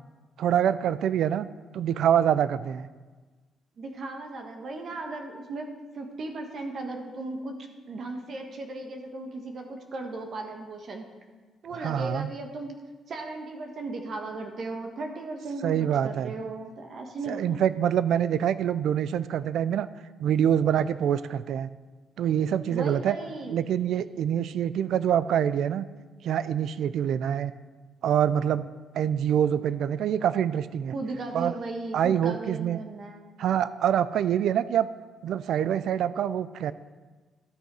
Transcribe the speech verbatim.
थोड़ा अगर करते भी है ना तो दिखावा ज्यादा करते हैं। दिखावा ज्यादा, वही ना, अगर उसमें फिफ्टी परसेंट अगर तुम कुछ ढंग से अच्छे तरीके से तुम किसी का कुछ कर दो पालन पोषण, वो हाँ लगेगा भी। हाँ, अब तुम सेवेंटी परसेंट दिखावा करते हो, थर्टी परसेंट तुम सही कुछ कर बात है। रहे हो, तो ऐसे नहीं होता। इनफैक्ट मतलब मैंने देखा है कि लोग डोनेशंस करते टाइम में ना वीडियोस बना के पोस्ट करते हैं, तो ये सब चीज़ें वही गलत है। वही। लेकिन ये इनिशिएटिव का जो आपका आइडिया है ना, क्या इनिशिएटिव लेना है और मतलब एनजीओज ओपन करने का, ये काफ़ी इंटरेस्टिंग है। खुद का भी और वही, आई खुद का होप कि भी इसमें, करना है। हाँ, और आपका ये भी है ना कि आप मतलब साइड बाय साइड आपका वो